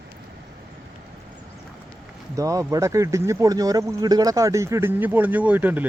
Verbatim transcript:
ഇതാ ഇവിടെയൊക്കെ ഇടിഞ്ഞു പൊളിഞ്ഞു, ഓരോ വീടുകളൊക്കെ അടിയിക്ക് ഇടിഞ്ഞു പൊളിഞ്ഞു പോയിട്ടുണ്ടല്ലേ.